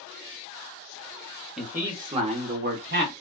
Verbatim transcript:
In Tees slang, the word cat